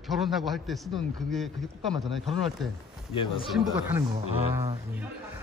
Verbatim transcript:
결혼하고 할 때 쓰던 그게 그게 꽃가마잖아요. 결혼할 때 예, 맞습니다. 신부가 타는 거. 예. 아, 예.